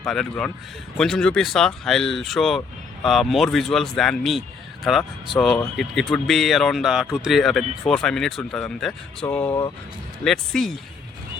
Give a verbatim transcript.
Pilot ground కొంచెం చూపిస్తా. I will show more visuals దాన్ మీ కదా. So it it would be around two three four five minutes ఉంటుంది అంతే. So let's see.